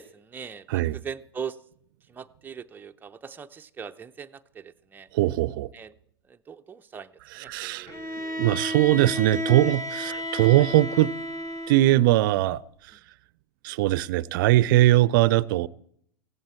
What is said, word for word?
ですね、はい。漠然と決まっているというか、私の知識は全然なくてですね。ほうほうほう。ええ、どどうしたらいいんですかね、こういうま、そうですね、とうはい。東北って言えば、うん。そうですね、太平洋側だと